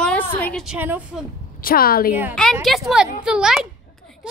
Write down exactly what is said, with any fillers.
want us to make a channel for Charlie. Yeah, and guess what? The like